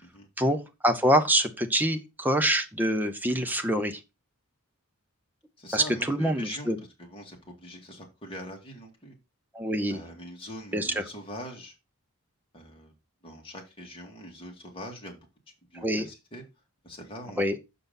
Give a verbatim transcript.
pour avoir ce petit coche de ville fleurie. C'est Parce ça, que tout même le les monde régions, veut. parce que bon, c'est pas obligé que ça soit collé à la ville non plus. Oui, Heu, mais une zone, bien heu, sûr. sauvage, heu, dans chaque région, une zone sauvage où il y a beaucoup de ch Oui, biodiversité, bah, celle-là, on oui.